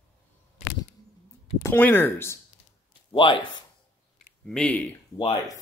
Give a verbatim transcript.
Pointers. Wife. Me. Wife.